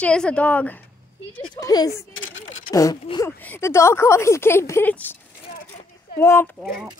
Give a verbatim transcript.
There's a dog. He just told pissed. Me gay bitch. The dog called me gay bitch. Yeah, womp womp.